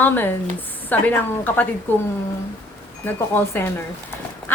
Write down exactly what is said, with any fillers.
Almonds, sabi ng kapatid kong nagko-call center.